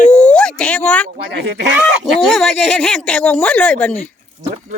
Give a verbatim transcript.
อุ้ยแตกออกโอ้ยว่าจะเห็นแห้งแตกออกหมดเลยบัดนี้